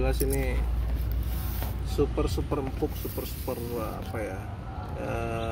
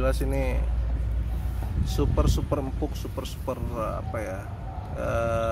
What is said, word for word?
Jelas ini super super empuk, super super apa ya? Uh,